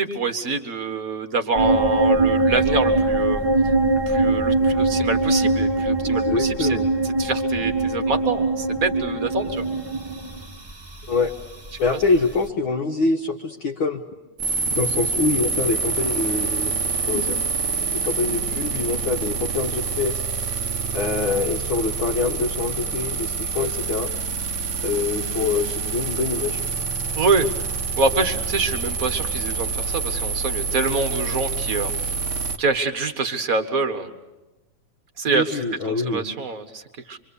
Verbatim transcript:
pour essayer de d'avoir un le l'avenir le plus, heu, le plus, heu, le plus optimal possible et le plus optimal possible, c'est Exactement. c'est de faire tes tes œuvres maintenant. C'est bête de d'attendre, tu vois? Ouais. Tu Mais vois? après, je pense qu'ils vont miser sur tout ce qui est com. Dans le sens où ils vont faire des campagnes de comment dire? Des campagnes de pub, ils vont faire des conférences de presse, heu, histoire de parler un peu sur l'entreprise, de ce qu'ils font, et cetera, heu, pour, heu, se donner une bonne image. Oui. Bon après je tu sais, je suis même pas sûr qu'ils aient besoin de faire ça parce qu'en somme, il y a tellement de gens qui, heu, qui achètent juste parce que c'est Apple, heu. Tu sais, il y a la Oui, société oui. de Ah oui, oui. consommation, heu, ça c'est quelque ch